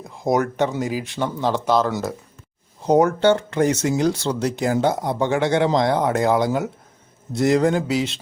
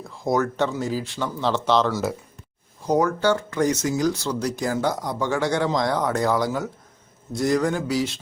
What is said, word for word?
Halter നിരീക്ഷണം നടത്താറുണ്ട്. Halter ട്രേസിംഗിൽ ശ്രദ്ധിക്കേണ്ട അപകടകരമായ അടയാളങ്ങൾ: ജീവന് ഭീഷണി